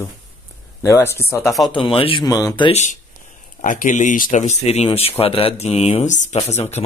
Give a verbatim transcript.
Eu acho que só tá faltando umas mantas, aqueles travesseirinhos quadradinhos pra fazer uma cama